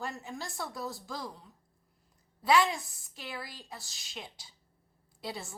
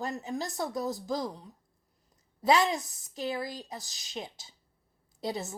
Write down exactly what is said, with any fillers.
when a missile goes boom, that is scary as shit. It is